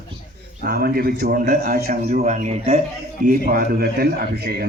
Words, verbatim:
നാമം ജപിച്ചുകൊണ്ട് ആ ശംഖു വാങ്ങിയിട്ട് ഈ പാദുകത്തിൽ അഭിഷേകം